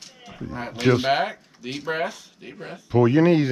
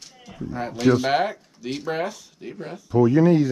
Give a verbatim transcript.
All right, lean Just back. Deep breath. Deep breath. Pull your knees